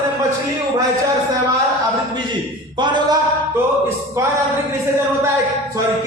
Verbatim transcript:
मछली उभयचर शैवाल अमृत बीजी। कौन होगा? तो इस कौन यांत्रिक निषेचन होता है? सॉरी